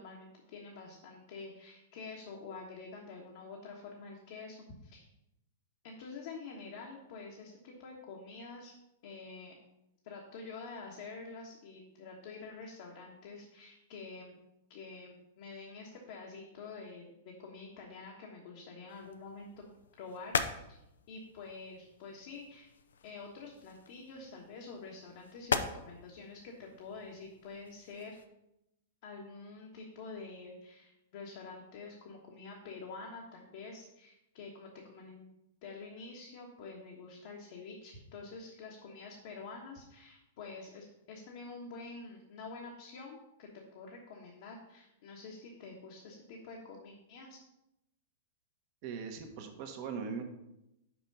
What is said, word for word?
Normalmente tienen bastante queso o agregan de alguna u otra forma el queso. Entonces, en general, pues este tipo de comidas eh, trato yo de hacerlas y trato de ir a restaurantes que, que me den este pedacito de, de comida italiana que me gustaría en algún momento probar. Y pues, pues sí, eh, otros platillos tal vez o restaurantes y recomendaciones que te puedo decir puede ser algún tipo de restaurantes como comida peruana, tal vez, que como te comenté al inicio, pues me gusta el ceviche. Entonces, las comidas peruanas, pues es, es también un buen, una buena opción que te puedo recomendar. No sé si te gusta este tipo de comidas. Eh, sí, por supuesto. Bueno, a mí me